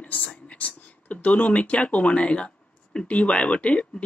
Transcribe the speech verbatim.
Sine x. तो दोनों में क्या कॉमन आएगा, डी वाई बटे